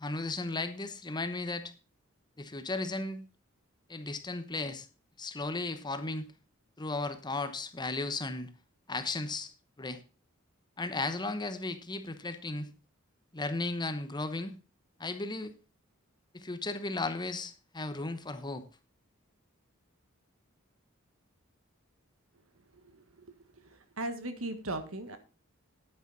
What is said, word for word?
Conversation like this remind me that the future isn't a distant place, it's slowly forming through our thoughts, values, and actions today. And as long as we keep reflecting, learning, and growing, I believe the future will always have room for hope. As we keep talking,